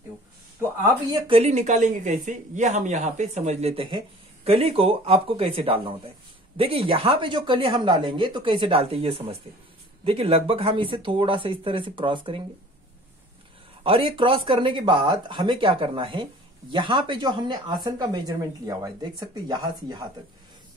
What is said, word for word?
सकते हो। तो आप ये कली निकालेंगे कैसे, ये हम यहाँ पे समझ लेते हैं। कली को आपको कैसे डालना होता है। देखिए यहाँ पे जो कली हम डालेंगे तो कैसे डालते हैं ये समझते हैं। देखिए लगभग हम इसे थोड़ा सा इस तरह से क्रॉस करेंगे और ये क्रॉस करने के बाद हमें क्या करना है, यहाँ पे जो हमने आसन का मेजरमेंट लिया हुआ है, देख सकते हैं यहां से यहां तक,